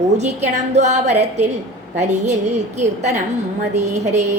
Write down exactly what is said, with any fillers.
പൂജിക്കണം ദ്വാപരത്തിൽ കലിയിൽ കീർത്തനം മതി ഹരേ.